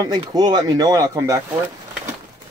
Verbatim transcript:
Something cool, let me know and I'll come back for it.